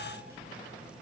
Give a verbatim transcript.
(no speech)